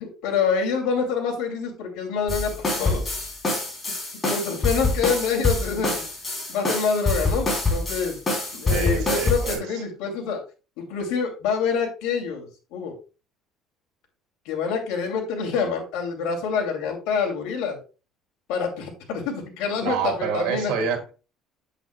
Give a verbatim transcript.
Pero ellos van a estar más felices porque es más droga para todos. Cuanto menos queden de ellos, va a ser más droga, ¿no? Entonces, eh, yo creo que estén dispuestos a... Inclusive va a haber aquellos, Hugo, que van a querer meterle a, al brazo a la garganta al gorila para tratar de sacar la no, metanfetamina. Pero eso ya...